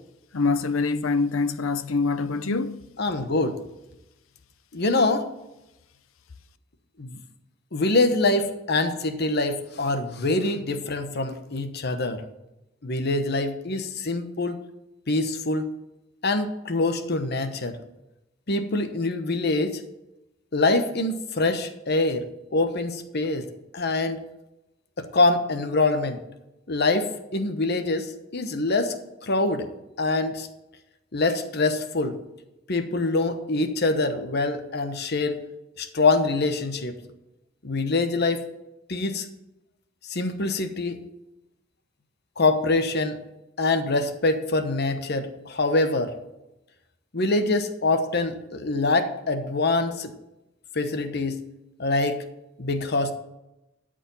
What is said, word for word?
I'm also very fine. Thanks for asking. What about you? I'm good. You know, village life and city life are very different from each other. Village life is simple, peaceful, and close to nature. People in the village life in fresh air, open space, and a calm environment. Life in villages is less crowded and less stressful. People know each other well and share strong relationships. Village life teaches simplicity, cooperation, and respect for nature. However, villages often lack advanced facilities like big hospitals